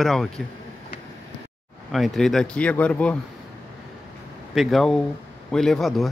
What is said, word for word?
aqui. Ah, entrei daqui e agora vou pegar o, o elevador.